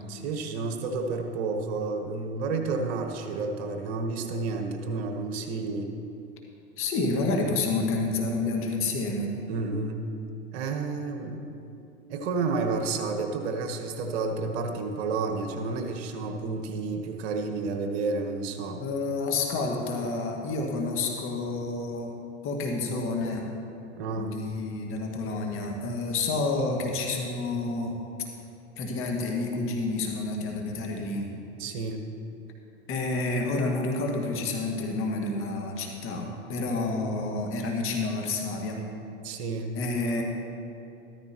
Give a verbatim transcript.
Sì, io ci sono stato per poco, vorrei tornarci in realtà perché non ho visto niente, tu me la consigli? Sì, magari possiamo organizzare un viaggio insieme. Mm. Eh, e come mai Varsavia? Tu per caso sei stato da altre parti in Polonia, cioè non è che ci sono punti più carini da vedere, non so. Eh, ascolta, io conosco poche zone No? di- della Polonia. Eh, so che ci sono, praticamente i miei cugini sono andati ad abitare lì Sì. e ora non ricordo precisamente il nome della città, però era vicino a Varsavia. Sì. E